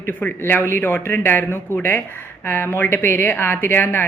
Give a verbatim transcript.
Beautiful lovely daughter ഉണ്ടായിരുന്നു കൂടെ. മോളുടെ പേര് ആതിര എന്നാണ്.